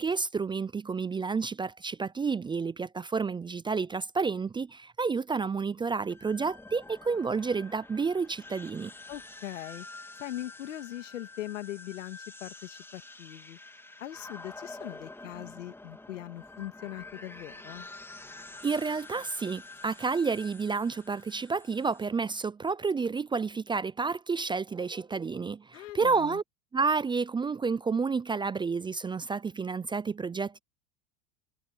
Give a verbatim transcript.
che strumenti come i bilanci partecipativi e le piattaforme digitali trasparenti aiutano a monitorare i progetti e coinvolgere davvero i cittadini. Okay. Sai, mi incuriosisce il tema dei bilanci partecipativi. Al sud ci sono dei casi in cui hanno funzionato davvero? In realtà sì, a Cagliari il bilancio partecipativo ha permesso proprio di riqualificare parchi scelti dai cittadini, Ah però dai, anche in Bari e comunque in comuni calabresi sono stati finanziati progetti